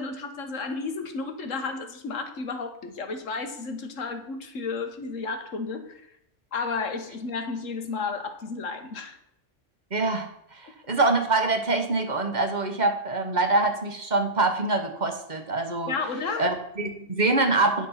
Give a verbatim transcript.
und habe dann so einen riesen Knoten in der Hand. Also ich mag die überhaupt nicht, aber ich weiß, sie sind total gut für, für diese Jagdhunde. Aber ich, ich nerv mich jedes Mal ab diesen Leinen. Ja, ist auch eine Frage der Technik und also ich habe, ähm, leider hat es mich schon ein paar Finger gekostet. Also ja, oder? Äh, Sehnen ab